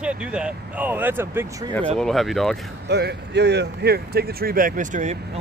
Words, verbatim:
Can't do that. Oh, that's a big tree. Yeah, it's a little heavy, dog. All right, yeah, yeah. Here, take the tree back, Mister Abe.